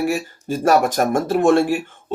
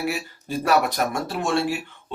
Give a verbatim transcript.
जितना आप अच्छा मंत्र बोलेंगे